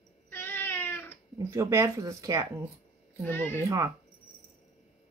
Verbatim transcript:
You feel bad for this cat in, in the movie, huh?